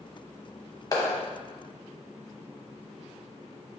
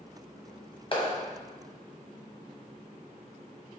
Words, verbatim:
(no speech)